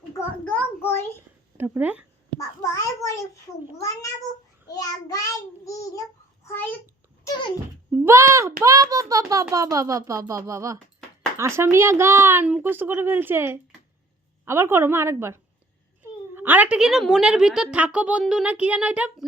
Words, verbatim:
তারপরে বাহ বাহ বাহ বাহ বাহ বাহ বাহ বাহ বাহ বাহ বাহ আসামিয়া গান মুখস্থ করে ফেলছে। আবার করো মা আরেকবার। আর একটা কি না মনের ভিতর থাকো বন্ধু না কি জানো এটা।